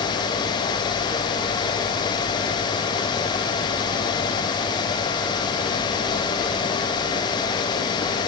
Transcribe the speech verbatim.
(no speech)